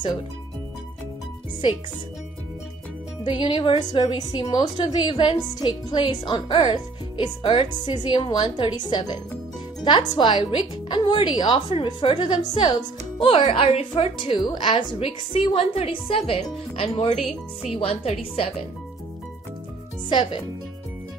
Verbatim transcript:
episode. six. The universe where we see most of the events take place on Earth is Earth Cesium one thirty-seven. That's why Rick and Morty often refer to themselves or are referred to as Rick C one thirty-seven and Morty C one thirty-seven. seven.